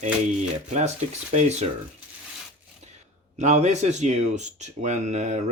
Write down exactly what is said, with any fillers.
a plastic spacer. Now this is used when uh,